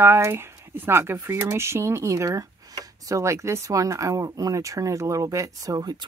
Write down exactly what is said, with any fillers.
dye is not good for your machine either. So like this one, I want to turn it a little bit so it's